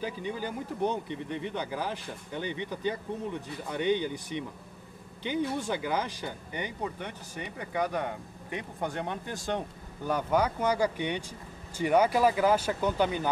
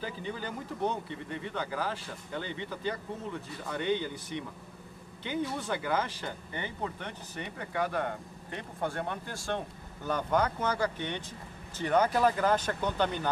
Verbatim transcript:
O TecNew ele é muito bom, que devido à graxa, ela evita ter acúmulo de areia ali em cima. Quem usa graxa, é importante sempre a cada tempo fazer a manutenção. Lavar com água quente, tirar aquela graxa contaminada.